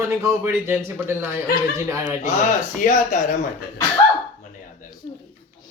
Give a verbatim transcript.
મને ખબર પડી જયંતિ પટેલ ના અંગ્રેજી ના આરટી હા સિયા તારા માટે મને યાદ આવ્યું